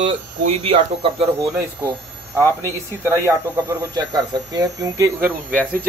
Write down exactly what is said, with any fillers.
कोई भी auto coupler हो ना, इसको आपने इसी तरह ही ऑटो कपलर को चेक कर सकते हैं, क्योंकि अगर वैसे